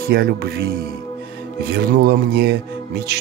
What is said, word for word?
Я любви вернула мне мечту.